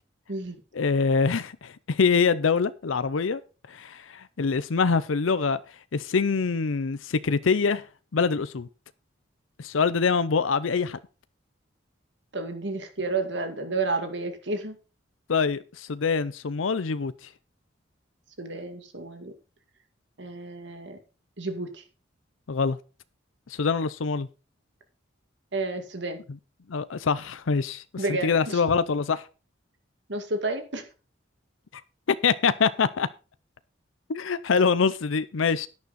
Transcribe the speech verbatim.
آآ إيه هي الدولة العربية اللي اسمها في اللغة السنسكريتية بلد الأسود؟ السؤال ده دايمًا باوقّع بيه أي حد. طب اديني اختيارات بقى، ده دول عربية كتير. طيب السودان، صومال، جيبوتي. السودان، الصومال، آه... جيبوتي. غلط. السودان والّا الصومال؟ آه... السودان. آه صح ماشي، بس أنتِ كده بجد. هاحسبها غلط والّا صح؟ نص طيب. حلوة نُص دي، ماشي.